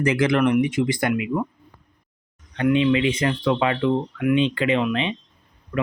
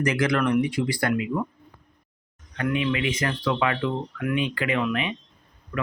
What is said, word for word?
దగ్గరలోనే ఉంది, చూపిస్తాను మీకు. అన్ని మెడిసిన్స్తో పాటు అన్నీ ఇక్కడే ఉన్నాయి. ఇప్పుడు